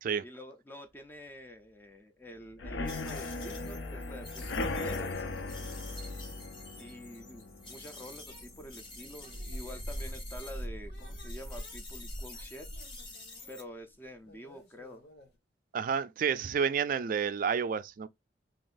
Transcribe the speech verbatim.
Sí. Y luego, luego tiene eh, el, el himno de Slipknot, que es la de Pussy. Y muchas rolas así por el estilo. Igual también está la de, ¿cómo se llama? People Equal Shit, pero es en vivo, creo. Ajá, sí, ese sí venía en el del Iowa, ¿no?